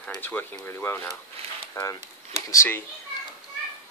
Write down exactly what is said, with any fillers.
and it's working really well now. Um, you can see